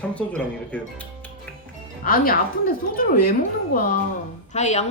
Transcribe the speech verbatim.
참소주랑 이렇게. 아니 아픈데 소주를 왜 먹는 거야? 다이 양